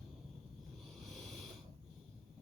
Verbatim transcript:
(no speech)